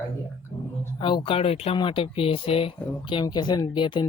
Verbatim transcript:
આવું કાઢો એટલા માટે પીએ છે કેમ કે છે ને બે ત્રણ